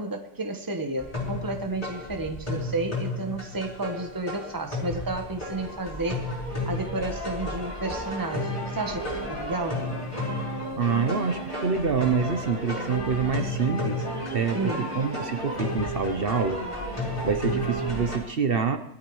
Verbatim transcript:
da Pequena Sereia. Completamente diferente, eu sei. Eu não sei qual dos dois eu faço, mas eu tava pensando em fazer a decoração de um personagem. Você acha que fica legal? Ah, eu acho que ficou legal, mas assim, teria que ser uma coisa mais simples. É, porque como se for feito em sala de aula, vai ser difícil de você tirar